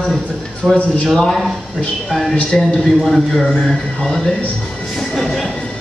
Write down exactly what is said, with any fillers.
fourth of July, which I understand to be one of your American holidays.